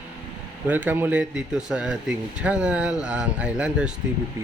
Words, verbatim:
Welcome ulit dito sa ating channel, ang Islanders T V P